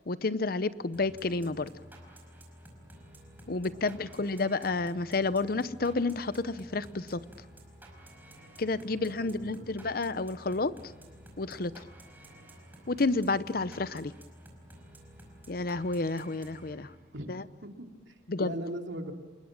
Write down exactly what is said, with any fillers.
وتنزل عليه بكوبايه كريمه برضو، وبتتبل كل ده بقى مسالة برضو نفس التوابل اللي انت حاططها في الفراخ بالظبط كده. تجيب الهاند بلندر بقى او الخلاط وتخلطهم، وتنزل بعد كده على الفراخ عليه. يا لهوي يا لهوي يا لهوي يا لهوي ده لا بجد. لا لازم اجرب.